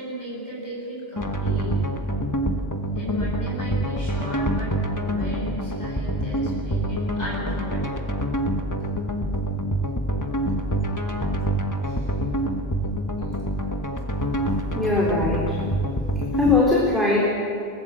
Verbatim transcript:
will make the day feel complete. And one day might be short, but when it's like this, make it unforgettable. You're right. I've also tried